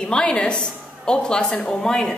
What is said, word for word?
minus, O plus and O minus.